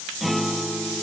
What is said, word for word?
(no speech)